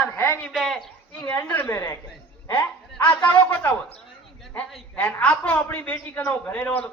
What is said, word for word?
હે ની બે ઈ અંડર મે રહે હે આ ચાવો કો ચાવો હે અને આપો આપણી બેટી કનો ઘરે રહેવાનું